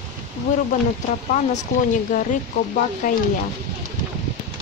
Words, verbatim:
Вырубана тропа на склоне горы Кобакая.